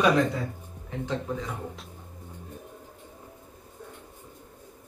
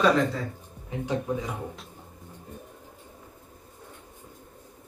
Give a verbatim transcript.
कर लेते हैं, एंड तक बने रहो।